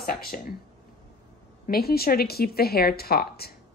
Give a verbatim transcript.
section. Making sure to keep the hair taut.